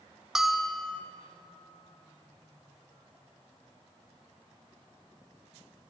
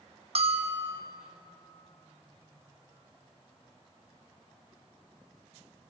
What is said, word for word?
(no speech)